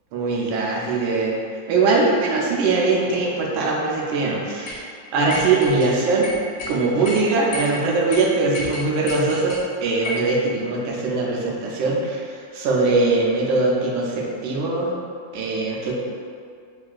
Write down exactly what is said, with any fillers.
Wih, así de igual, bueno, así que bien que importara la música ya no. Ahora sí, humillación, como pública, ya no fue tan humillante, pero sí fue muy vergonzoso. Eh, una vez tuvimos que hacer una presentación sobre método anticonceptivo, eh, que